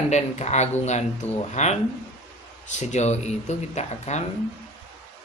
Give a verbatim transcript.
dan keagungan Tuhan, sejauh itu kita akan